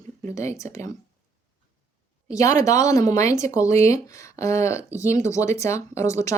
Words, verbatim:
людей це прям... Я ридала на моменті, коли е, їм доводиться розлучати